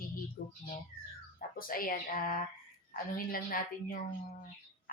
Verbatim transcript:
hihigop mo. Tapos ayan, uh, anuhin lang natin yung